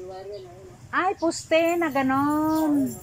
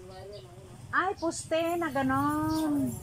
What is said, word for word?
Ay, poste na ganon.